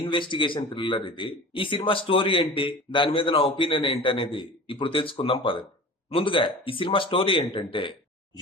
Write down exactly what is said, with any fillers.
Investigation thriller ఇది. ఈ cinema story ఏంటి, దాని మీద నా ఒపీనియన్ ఏంటి అనేది ఇప్పుడు తెలుసుకుందాం పదండి. ముందుగా ఈ సినిమా స్టోరీ ఏంటంటే,